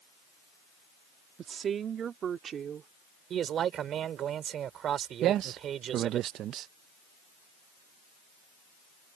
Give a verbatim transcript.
Seeing your virtue. He is like a man glancing across the yes, open pages from a of distance.